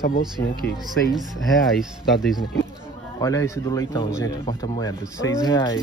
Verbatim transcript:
Essa bolsinha aqui, seis reais da Disney. Olha esse do leitão, gente, porta-moeda, seis reais.